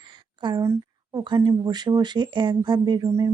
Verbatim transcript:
কারণ ওখানে বসে বসে একভাবে রুমের